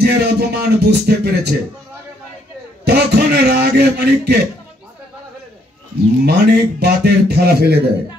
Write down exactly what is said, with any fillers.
নিজের অপমান বুঝতে পেরেছে, তখন রাগে মানিককে মানিক বাতের থালা ফেলে দেয়।